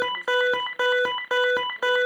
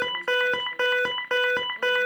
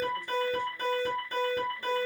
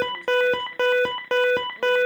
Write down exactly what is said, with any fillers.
(no speech)